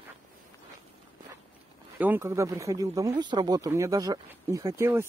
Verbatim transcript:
И он, когда приходил домой с работы, мне даже не хотелось